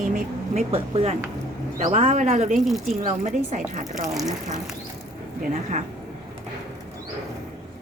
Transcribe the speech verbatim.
ไม่ไม่เปื้อนเปื้อนแต่ว่าเวลาเราเลี้ยงจริงๆเราไม่ได้ใส่ถาดรองนะคะเดี๋ยวนะคะ